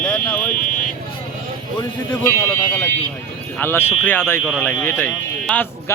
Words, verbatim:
না ওই পরিস্থিতি খুব ভালো থাকা লাগবে ভাই, আল্লাহ শুকরিয়া আদায় করা লাগবে এটাই।